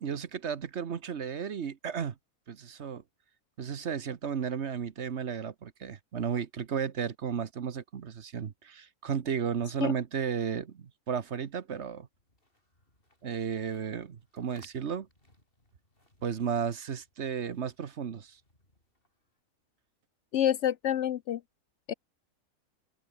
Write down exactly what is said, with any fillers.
Yo sé que te va a tocar mucho leer y pues eso, pues eso de cierta manera me- a mí también me alegra porque, bueno, güey, creo que voy a tener como más temas de conversación contigo, no Sí, solamente por afuerita, pero, eh, ¿cómo decirlo? Pues más, este, más profundos. sí, exactamente.